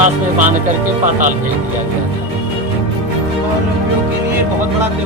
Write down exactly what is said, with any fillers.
में बांध करके पाताल भेज दिया गया था। और हम लोग के लिए बहुत बड़ा